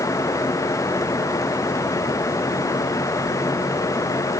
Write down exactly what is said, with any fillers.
(no speech)